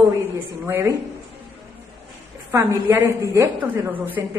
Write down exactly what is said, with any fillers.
COVID diecinueve, familiares directos de los docentes